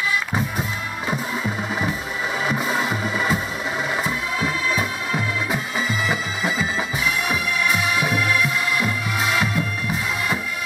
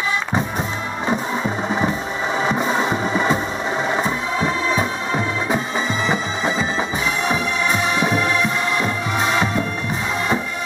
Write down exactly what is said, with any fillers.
(no speech)